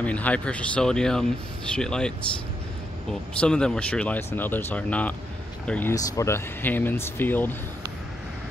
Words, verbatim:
I mean, high pressure sodium streetlights. Well, some of them were streetlights and others are not. They're used for the Hammond's field.